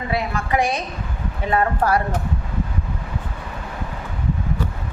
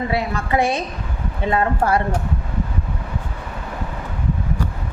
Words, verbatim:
மக்களே எல்லாரும் பாருங்க.